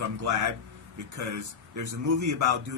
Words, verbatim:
I'm glad, because there's a movie about doing